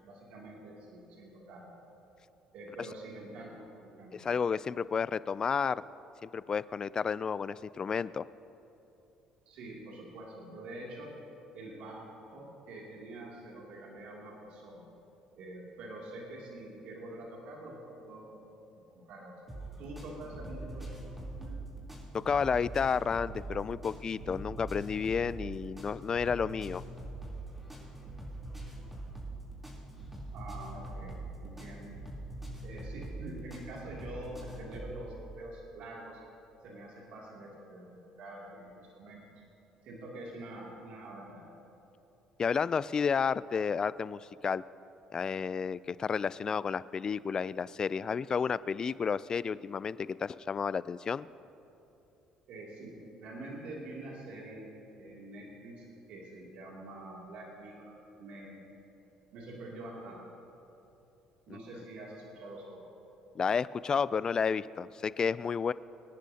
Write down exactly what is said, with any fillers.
Básicamente sin, sin tocar. Eh, pero sí, me encanta, me encanta. Es algo que siempre puedes retomar, siempre puedes conectar de nuevo con ese instrumento. Sí, por supuesto. Yo, de hecho, el bajo que tenía se lo regalé a una persona. Eh, pero sé que si quiero volver a tocarlo, puedo tocarlo. ¿Tú tocas algún instrumento? Tocaba la guitarra antes, pero muy poquito, nunca aprendí bien y no, no era lo mío. Ah, ok, muy bien. Eh, sí, en mi caso yo este, veo los dedos blancos, se me hace fácil eso de, de tocar eh, instrumentos. Siento que es una, una habilidad. Y hablando así de arte, arte musical, eh, que está relacionado con las películas y las series, ¿has visto alguna película o serie últimamente que te haya llamado la atención? Eh, sí, realmente vi una serie en Netflix que se llama Black Mirror. Me, me sorprendió bastante. No sé Ujú. si has escuchado sobre ella. La he escuchado, pero no la he visto. Sé que es muy buena.